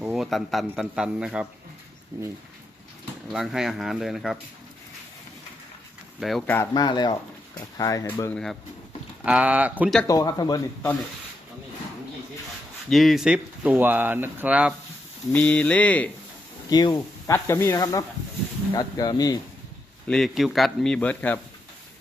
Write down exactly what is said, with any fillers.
โอ้ตันตันตันตันนะครับนี่กำลังให้อาหารเลยนะครับได้โอกาสมากแล้วก็ทายให้เบิ้งนะครับอ่าคุณจักโตครับทั้งเบิร์นี่ตอนนี้ตอนนี้ยี่สิบยี่สิบตัวนะครับมีเล่กิวกัดก็มีนะครับเนาะกัดก็มีเล่กิวกัดมีเบิร์ดครับ